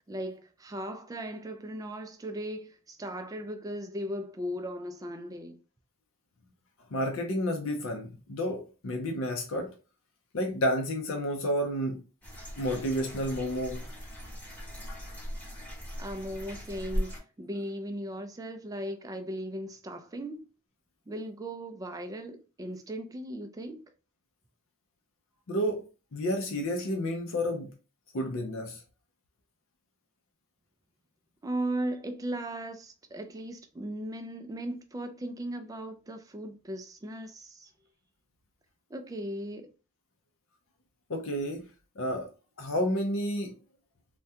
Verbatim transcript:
Like half the entrepreneurs today started because they were bored on a Sunday. Marketing must be fun, though maybe mascot, like dancing samosa or m- motivational momo. I'm almost saying believe in yourself like I believe in stuffing will go viral instantly, you think? Bro, we are seriously meant for a food business. Or at last, at least men, meant for thinking about the food business. Okay, Okay, uh, how many